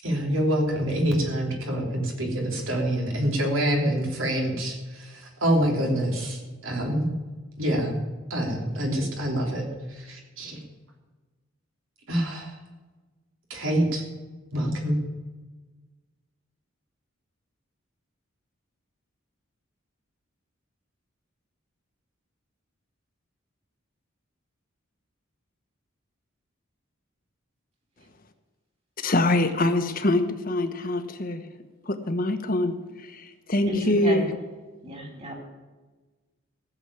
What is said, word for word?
Yeah, you're welcome anytime to come up and speak in Estonian. And Joanne in French, oh my goodness. Um, yeah, I, I just, I love it. Kate, welcome. Sorry, I was trying to find how to put the mic on. Thank it's you. Okay. Yeah, yeah.